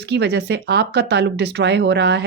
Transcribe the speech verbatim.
जिसकी वजह से आपका ताल्लुक डिस्ट्रॉय हो रहा है।